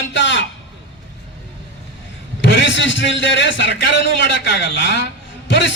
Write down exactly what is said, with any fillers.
ಅಂತ ಪರಿಶಿಷ್ಟ ಇಲ್ದೇರೆ ಸರ್ಕಾರನೂ ಮಾಡಕ್ಕಾಗಲ್ಲ.